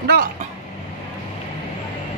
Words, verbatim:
No.